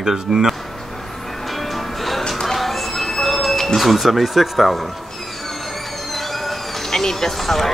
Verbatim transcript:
There's no. This one's seventy-six thousand. I need this color.